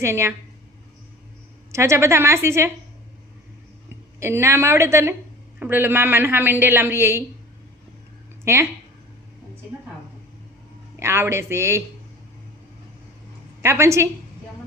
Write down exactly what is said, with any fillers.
છે ન્યા જાજા બધા માસી છે એ નામ આવડે તને આપણે ઓલો મામાને હા મેંડેલામ રહીએ ઈ હે આવડે છે કા પંછી